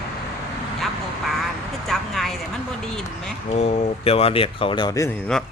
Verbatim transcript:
จับเอาปลาคือจับไงแต่มันบ่ดีนไหมโอ้เปรียวว่าเรียกเขาแล้วเด้อนี่เนาะ